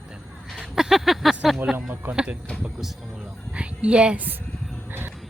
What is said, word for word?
Gusto mo lang mag-content kapag gusto mo lang. Yes.